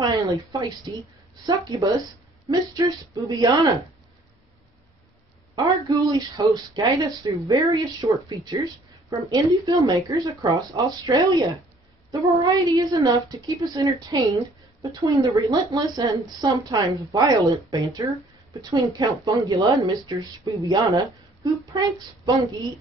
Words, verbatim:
finally feisty succubus, Mistress Boobiana. Our ghoulish hosts guide us through various short features from indie filmmakers across Australia. The variety is enough to keep us entertained between the relentless and sometimes violent banter between Count Fungula and Mistress Boobiana, who pranks fungi